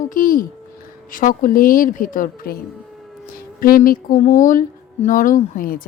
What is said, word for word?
কি সকলের ভিতর প্রেম, প্রেমে কোমল নরম হয়ে যায়।